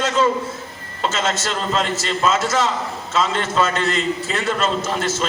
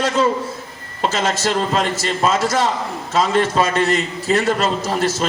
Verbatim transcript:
ఒక లక్ష రూపాయలు ఇచ్చే బాధ్యత కాంగ్రెస్ పార్టీది కేంద్ర ప్రభుత్వాన్ని